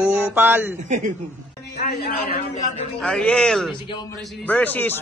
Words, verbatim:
Upal. Ariel versus